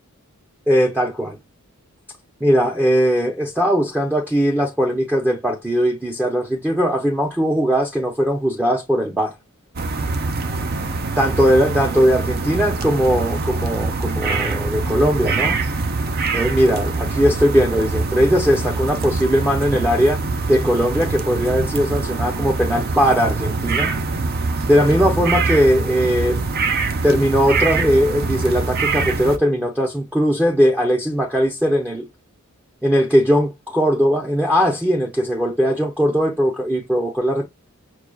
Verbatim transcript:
Eh, tal cual. Mira, eh, estaba buscando aquí las polémicas del partido y dice, el argentino afirmó que hubo jugadas que no fueron juzgadas por el V A R, tanto de, la- tanto de Argentina como, como, como de Colombia, ¿no? Eh, mira, aquí estoy viendo, dice, entre ellas se destacó una posible mano en el área de Colombia que podría haber sido sancionada como penal para Argentina. De la misma forma que eh, terminó tras, eh, dice, el ataque cafetero terminó tras un cruce de Alexis McAllister en el, en el que John Córdoba, en el- ah, sí, en el que se golpea a John Córdoba y provocó, y provocó la